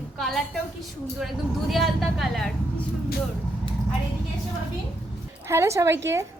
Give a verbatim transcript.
কালারটাও কি সুন্দর, একদম দুধে আলতা কালার, কি সুন্দর। আর এদিকে এসে ভাবি। হ্যালো সবাইকে,